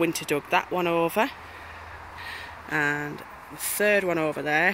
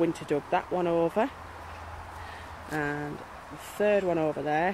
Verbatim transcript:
winter dug that one over, and the third one over there